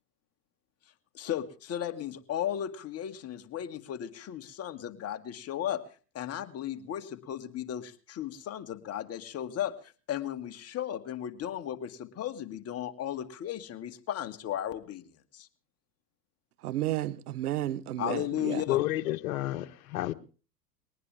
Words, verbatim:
So, so that means all of creation is waiting for the true sons of God to show up. And I believe we're supposed to be those true sons of God that shows up. And when we show up and we're doing what we're supposed to be doing, all of creation responds to our obedience. Amen. Amen. Amen. Hallelujah. Yes. Glory to God. Hallelujah.